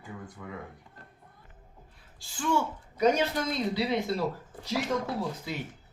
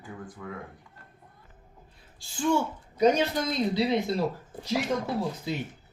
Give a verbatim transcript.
Ти витворяєш. Що? Конечно вмію, дивись, синок, чий там кубок стоїть.